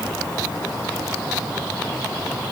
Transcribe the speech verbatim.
(no speech)